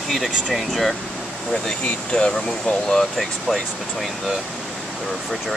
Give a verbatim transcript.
heat exchanger where the heat uh, removal uh, takes place between the, the refrigerator